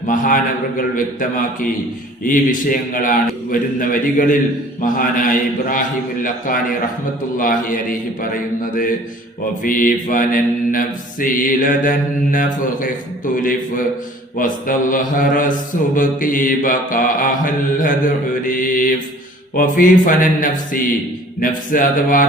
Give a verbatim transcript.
മഹാനവറുകൾ വ്യക്തമാക്കി. ഈ വിഷയങ്ങളാണ് വരുന്ന വരികളിൽ മഹാനായ ഇബ്രാഹിമുൽ ലഖാനി റഹ്മത്തുള്ളാഹി അലൈഹി പറയുന്നത്. വഫീ ഫനൻ നഫ്സി ലദൻ നഫഖ് ഇഖ്തുലിഫ് വസ്തൽഹറ സുബ്കി ബഖാഅഹൽ ലദ്ഉരീഫ്. വഫീ ഫനൻ നഫ്സി, നഫ്സ് അഥവാ